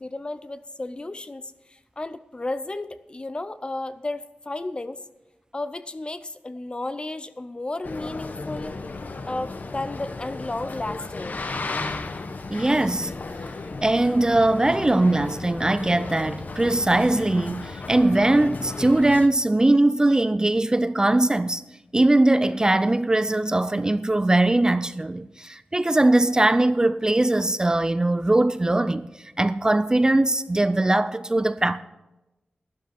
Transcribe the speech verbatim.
experiment with solutions and present, you know, uh, their findings, uh, which makes knowledge more meaningful uh, than the, and long lasting. Yes, and uh, very long lasting. I get that precisely. And when students meaningfully engage with the concepts, even their academic results often improve very naturally because understanding replaces, uh, you know, rote learning and confidence developed through the practice